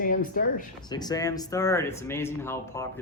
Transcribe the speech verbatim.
six a m start? six a m start. It's amazing how popular